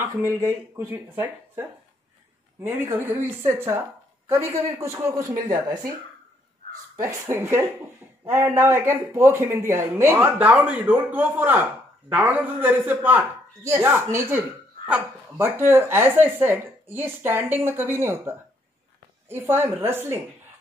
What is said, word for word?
आंख मिल गई कुछ भी साइड सर मैं भी कभी कभी इससे अच्छा कभी कभी कुछ को कुछ मिल जाता है सी specs and now I can poke him in the eye maybe or down you don't go for a down also there is a part yes yeah. नीचे भी but uh, as I said ये standing में कभी नहीं होता if I am wrestling